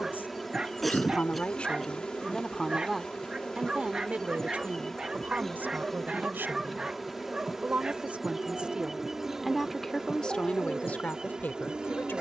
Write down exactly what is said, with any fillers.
On the right shoulder, then upon the left, and then midway between, upon the spot where the head should be, along with the splint and steel, and after carefully stowing away the scrap of paper, he withdrew.